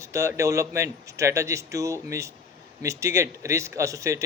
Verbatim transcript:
the development strategies to mis- mitigate risk associated